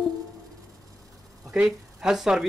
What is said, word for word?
اوكي هذا صار